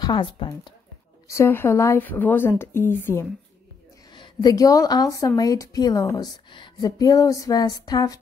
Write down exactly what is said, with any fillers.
husband. So her life wasn't easy. The girl also made pillows. The pillows were stuffed